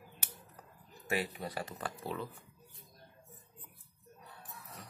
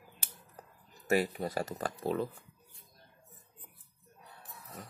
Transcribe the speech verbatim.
P dua puluh satu empat puluh.